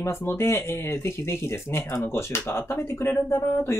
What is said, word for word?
ますので、えー、ぜひぜひですね、あの、ごシュート温めてくれるんだなという